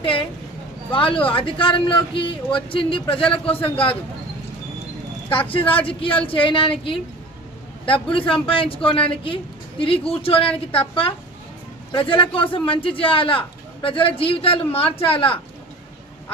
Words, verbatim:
అంటే వాళ్ళు అధికారంలోకి వచ్చింది ప్రజల కోసం కాదు, కక్ష రాజకీయాలు చేయడానికి, డబ్బులు సంపాదించుకోవడానికి, తిరిగి కూర్చోడానికి తప్ప ప్రజల కోసం మంచి చేయాలా, ప్రజల జీవితాలు మార్చాలా,